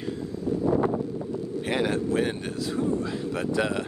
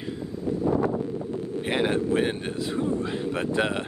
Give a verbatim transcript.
Man, that wind is, whew, but uh,